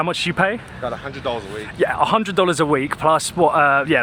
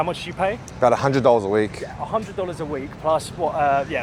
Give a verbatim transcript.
How much do you pay? About a hundred dollars a week. Yeah, a hundred dollars a week plus what? Uh, yeah.